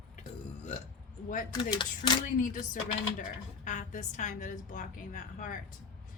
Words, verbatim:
What do they truly need to surrender at this time that is blocking that heart?